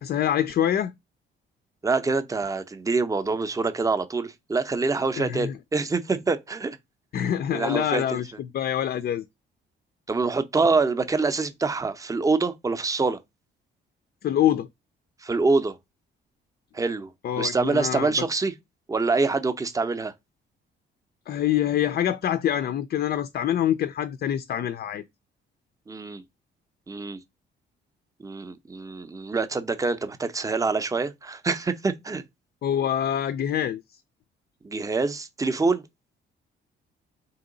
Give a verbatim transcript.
اسهل عليك شويه. لا كده انت هتديني الموضوع بسهوله كده على طول، لا خلينا احاول شويه تاني. خلينا احاول لا شويه لا تاني مش شويه. كوبايه ولا ازاز. طب بحطها المكان الاساسي بتاعها في الاوضه ولا في الصاله؟ في الاوضه. في الاوضه. حلو. اه يعني بستعملها انا استعمال بس. شخصي ولا اي حد ممكن يستعملها؟ هي هي حاجه بتاعتي انا، ممكن انا بستعملها وممكن حد تاني يستعملها عادي. امم امم امم أمم. لا تصدق كده انت محتاج تسهلها على شويه. هو جهاز. جهاز تليفون؟